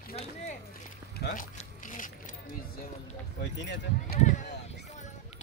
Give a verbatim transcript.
Hah? Wih, ini aja.